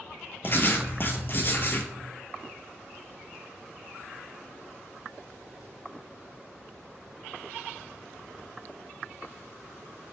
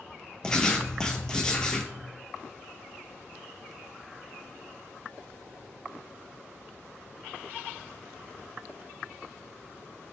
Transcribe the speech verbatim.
(no speech)